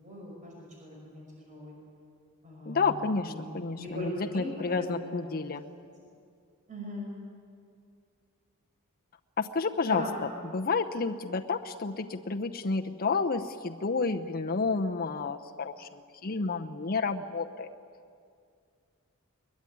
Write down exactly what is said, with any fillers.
У каждого человека день тяжелый. Да, А, конечно, и конечно. Не вроде обязательно это день привязано к неделе. Мгм. А скажи, пожалуйста, бывает ли у тебя так, что вот эти привычные ритуалы с едой, вином, а, с хорошим фильмом не работают?